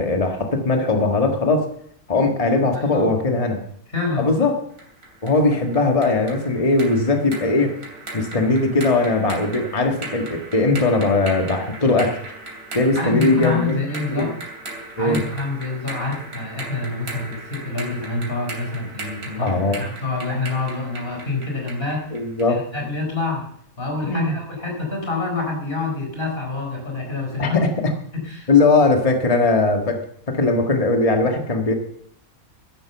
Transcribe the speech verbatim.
لو حطيت ملح وبهارات خلاص هقوم قالبها في طبق ايوه واكلها انا. اه فعلا. بالظبط. وهو بيحبها بقى يعني مثلا ايه، وبالذات يبقى ايه مستنيني كده وانا بع- عارف ال- امتى وانا ب- بحط له اكل، تلاقيه عارف مستنيني بيكون كده عامل زي ايه بالظبط؟ عارف ايه. عامل زي ايه بالظبط؟ عارف آه، احنا لما مثلا في الست الراجل زمان تقعد مثلا في في المطبخ، اه تقعد احنا نقعد واحنا واقفين كده جنبها، بالظبط. الاكل يطلع، واول حاجه اول حته تطلع بقى الواحد يقعد يتلسع وهو بياخدها كده وسايبها. اللي هو انا فاكر انا فاكر, فاكر لما كنا يعني الواحد كان بيت